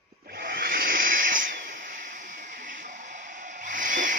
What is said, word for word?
(no speech)